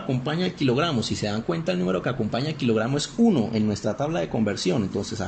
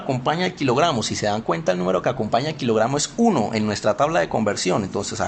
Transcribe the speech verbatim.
acompaña el kilogramo. Si se dan cuenta, el número que acompaña el kilogramo es uno en nuestra tabla de conversión. Entonces